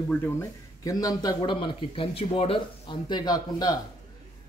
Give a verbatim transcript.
Availability ఉన్నాయి. కిందంతా కూడా మనకి కంచి బార్డర్, అంతేకాకుండా